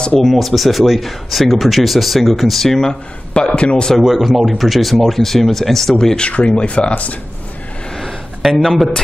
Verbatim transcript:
or more specifically single producer, single consumer, but can also work with multi-producer, multi-consumers and still be extremely fast. And number ten